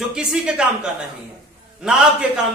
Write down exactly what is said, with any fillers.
जो किसी के काम का नहीं है, ना आपके काम